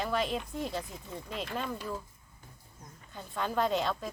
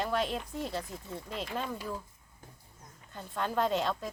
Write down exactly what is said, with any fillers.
งว่า เอฟ ซี ก็สิถือเลขนำอยู่คันฝันว่าได้เอาไป